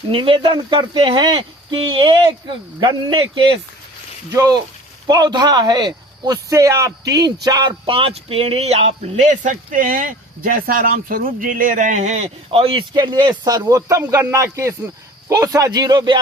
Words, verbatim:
निवेदन करते हैं कि एक गन्ने के जो पौधा है उससे आप तीन चार पांच पेड़ी आप ले सकते हैं, जैसा रामस्वरूप जी ले रहे हैं। और इसके लिए सर्वोत्तम गन्ना किस्म कोसा जीरो